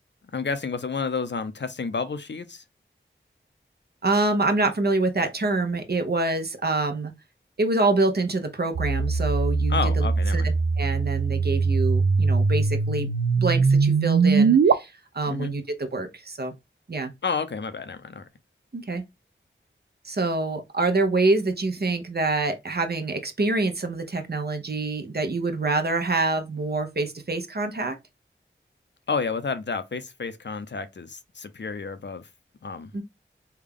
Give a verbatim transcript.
I'm guessing, was it one of those, um, testing bubble sheets? Um, I'm not familiar with that term. It was, um, it was all built into the program. So you did Oh, the okay, never mind. lesson and then they gave you, you know, basically blanks that you filled in, um, when Mhm. you did the work. So, yeah. Oh, okay, my bad, never mind, alright. Okay. So, are there ways that you think that having experienced some of the technology that you would rather have more face-to-face contact? Oh, yeah, without a doubt, face-to-face contact is superior above, um Mm.